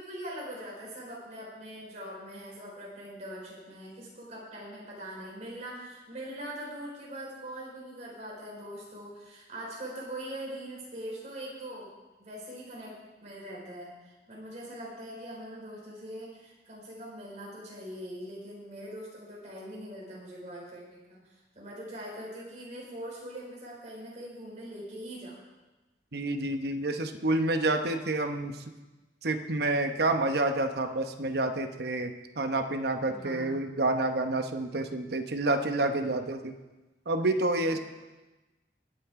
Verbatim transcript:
बिल्कुल ही अलग हो जाता है, सब अपने-अपने जॉब में है, सब अपने-अपने इंटर्नशिप में है, किसको कब टाइम है पता नहीं। मिलना मिलना तो दूर की बात, कॉल भी नहीं कर पाते हैं दोस्त तो। आजकल तो वही है, रील्स भेज दो एक तो वैसे ही कनेक्ट मिल रहता है। पर मुझे ऐसा लगता है कि हमें अपने दोस्तों से कम से कम मिलना तो चाहिए ही, लेकिन मेरे दोस्तों को तो टाइम ही नहीं मिलता मुझे कॉल करने का। तो मैं तो ट्राई करती हूँ कि इन्हें फ़ोर्सफुली अपने साथ कहीं न कहीं घूमने लेके ही जाऊँ। जी, जी, जी। जैसे स्कूल में जाते थे हम स ट्रिप में, क्या मज़ा आता था। बस में जाते थे, खाना-पीना करके, हाँ। गाना-गाना सुनते-सुनते, चिल्ला-चिल्ला के जाते थे। अभी तो ये